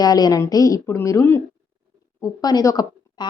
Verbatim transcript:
చేయాలి అని అంటే ఇప్పుడు మీరు ఉప్పు అనేది ఒక